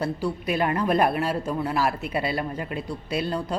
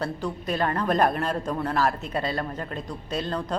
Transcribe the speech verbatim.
पण तूप तेल आणावं लागणार होतं म्हणून आरती करायला माझ्याकडे तूप तेल नव्हतं.